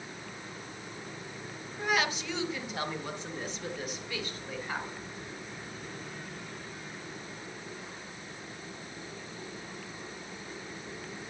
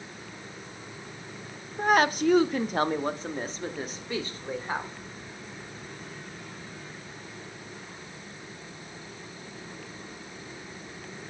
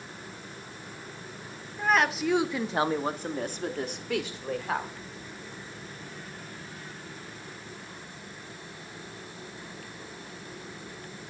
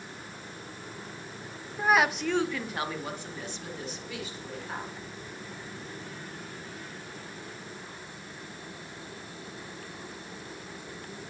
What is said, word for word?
Perhaps you can tell me what's amiss with this beast we have.